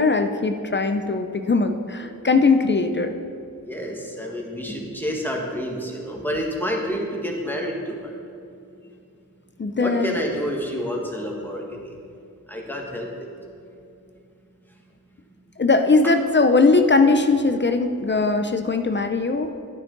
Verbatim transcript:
I'll keep trying to become a content creator. Yes, I mean, we should chase our dreams, you know. But it's my dream to get married to her. What can I do if she wants a Lamborghini? I can't help it. The is that the only condition she's getting? Uh, she's going to marry you?